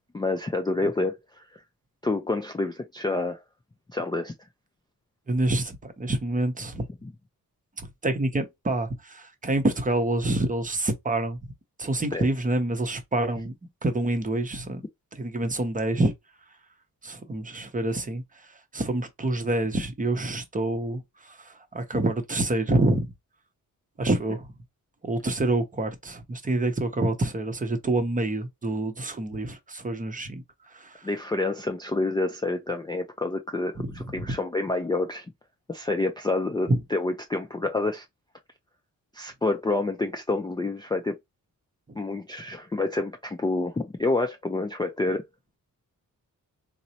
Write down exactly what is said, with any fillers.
mas adorei ler. Tu, quantos livros é que já, já leste? Eu neste, pá, neste momento, técnica, pá, cá em Portugal eles, eles separam, são cinco Sim. livros, né? Mas eles separam cada um em dois, sabe? Tecnicamente são dez, se formos ver assim. Se formos pelos dez, eu estou a acabar o terceiro, acho eu, ou o terceiro ou o quarto, mas tenho a ideia que estou a acabar o terceiro, ou seja, estou a meio do, do segundo livro, se fores nos cinco. A diferença entre os livros e a série também é por causa que os livros são bem maiores. A série, apesar de ter oito temporadas, se for provavelmente em questão de livros, vai ter muitos, vai ser tipo, eu acho pelo menos vai ter